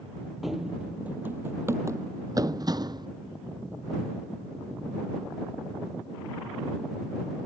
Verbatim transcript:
(no speech)